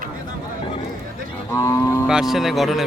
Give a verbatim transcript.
কার সেনে ঘটনা